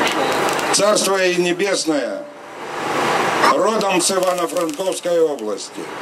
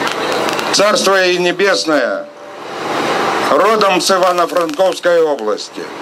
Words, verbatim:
Царство ей небесное, родом с Ивано-Франковской области.